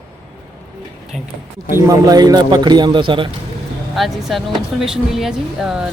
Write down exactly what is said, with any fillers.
Thank you. ਕੀ ਮਾਮਲਾ ਹੈ ਜਿਹੜਾ ਭਖੜੀਆਂ ਦਾ ਸਾਰਾ? ਅੱਜ ਹੀ ਸਾਨੂੰ ਇਨਫੋਰਮੇਸ਼ਨ ਮਿਲੀ ਹੈ ਜੀ